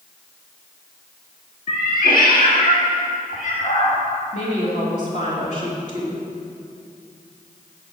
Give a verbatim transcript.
Maybe you'll almost find our sheep too.